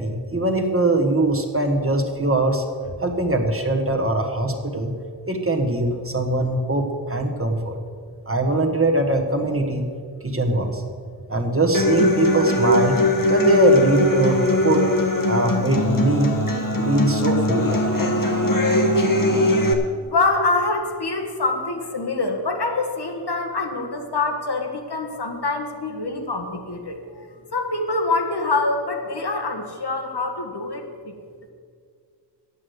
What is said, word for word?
Even if uh, you spend just few hours helping at the shelter or a hospital, it can give someone hope and comfort. I volunteered at a community kitchen once, and just seeing people smile when they read uh, food uh, made me feel so fulfilled. Well, I have experienced something similar, but at the same time, I noticed that charity can sometimes be really complicated. Some people want to help, but they are unsure how to do it